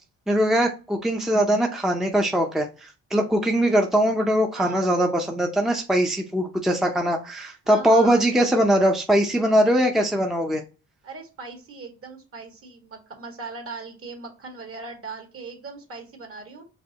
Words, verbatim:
मेरे को क्या कुकिंग से ज्यादा ना खाने का शौक है। मतलब कुकिंग भी करता हूँ बट मेरे को खाना ज्यादा पसंद आता है ना, स्पाइसी फूड कुछ ऐसा खाना। तो हाँ आप पाव हाँ। भाजी कैसे बना रहे हो? आप स्पाइसी बना रहे हो या कैसे बनाओगे? अरे स्पाइसी, एकदम स्पाइसी, मक्ख मसाला डाल के, मक्खन वगैरह डाल के एकदम स्पाइसी बना रही हूँ।